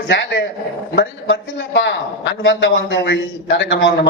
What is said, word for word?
ಶಾಲೆ ಬರೀ ಬರ್ತಿಲ್ಲಪ್ಪ ಅನ್ನುವಂತ ಒಂದು ಈ ಕಾರ್ಯಕ್ರಮವನ್ನು